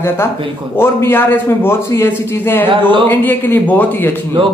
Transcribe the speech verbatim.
था। बिल्कुल। और भी यार इसमें बहुत सी ऐसी चीजें हैं जो इंडिया के लिए बहुत ही अच्छी है।